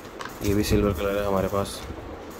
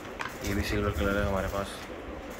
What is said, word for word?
ये भी silver colour है हमारे पास।